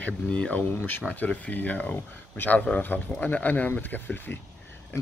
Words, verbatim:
يحبني او مش معترف فيها او مش عارف الى اخره، انا انا متكفل فيه.